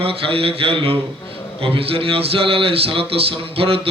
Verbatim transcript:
খাইয়া গেল। কবি জানি আজরাইল আলাইহিস সালাতু ওয়াস সালাম ঘরের